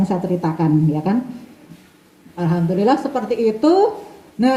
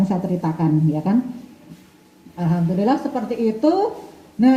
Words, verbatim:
saya ceritakan, ya kan. Alhamdulillah seperti itu. Nah,